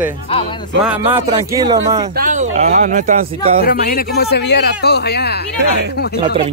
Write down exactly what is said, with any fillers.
Ah, bueno, más, más tranquilo, más. Ah, no estaban citados. Pero imagínate cómo se viera todos allá.